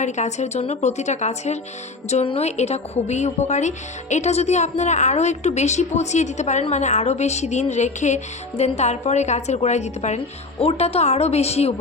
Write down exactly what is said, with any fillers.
গাছের জন্য, প্রতিটা গাছের জন্যই এটা খুবই উপকারী। এটা যদি আপনারা আরও একটু বেশি পচিয়ে দিতে পারেন, মানে আরও বেশি দিন রেখে দেন তারপরে গাছের গোড়ায় দিতে পারেন, ওটা তো আরও বেশি